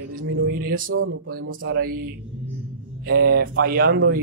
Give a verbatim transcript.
disminuir eso, no podemos estar ahí eh, fallando y